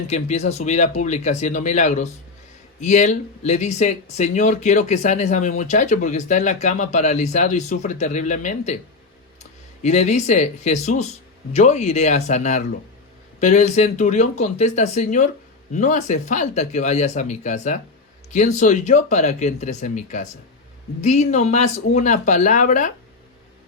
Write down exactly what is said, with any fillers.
que empieza su vida pública haciendo milagros, y él le dice: Señor, quiero que sanes a mi muchacho porque está en la cama paralizado y sufre terriblemente. Y le dice Jesús: yo iré a sanarlo. Pero el centurión contesta: Señor, no hace falta que vayas a mi casa. ¿Quién soy yo para que entres en mi casa? Di nomás una palabra